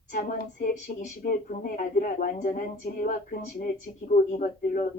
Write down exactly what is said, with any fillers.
잠언 세 시 이십일 분 내 아들아 완전한 지혜와 근신을 지키고 이것들로